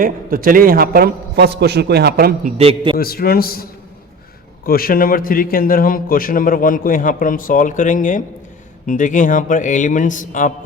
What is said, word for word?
तो चलिए यहाँ पर हम फर्स्ट क्वेश्चन को यहाँ पर हम देखते हैं। तो स्टूडेंट्स क्वेश्चन नंबर थ्री के अंदर हम क्वेश्चन नंबर वन को यहाँ पर हम सॉल्व करेंगे। देखिए यहाँ पर एलिमेंट्स आप